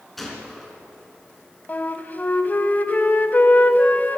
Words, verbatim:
(no speech)